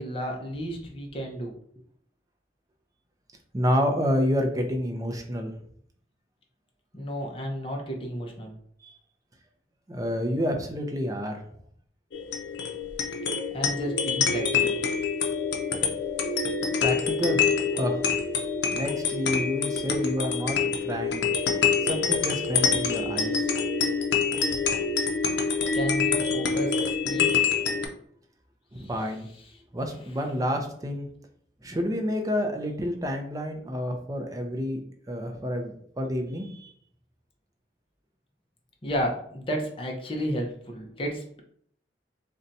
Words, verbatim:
la- least we can do. Now uh, you are getting emotional. No, I'm not getting emotional. Uh, you absolutely are. I'm just being practical. Practical. Uh, next, you will say you are not crying. Something just went in your eyes. Can we focus, please? Fine. Was one last thing. Should we make a little timeline uh, for every uh, for ev- for the evening? Yeah, that's actually helpful. Let's